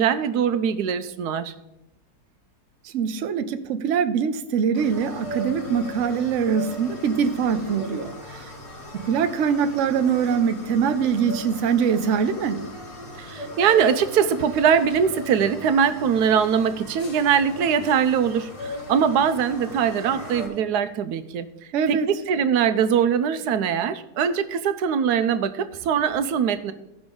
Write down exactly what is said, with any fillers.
ve doğru bilgileri sunar. Şimdi şöyle ki popüler bilim siteleriyle akademik makaleler arasında bir dil farkı oluyor. Popüler kaynaklardan öğrenmek temel bilgi için sence yeterli mi? Yani açıkçası popüler bilim siteleri temel konuları anlamak için genellikle yeterli olur. Ama bazen detayları atlayabilirler tabii ki. Teknik Evet. terimlerde zorlanırsan eğer, önce kısa tanımlarına bakıp sonra asıl metne